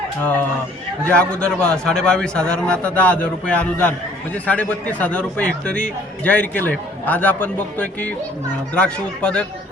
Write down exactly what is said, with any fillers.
म्हणजे अगोदर साडे बावीस हजारांना आता दहा हजार रुपये अनुदान म्हणजे साडे बत्तीस हजार रुपये हेक्टरी जाहीर केलं आहे. आज आपण बघतोय की द्राक्ष उत्पादक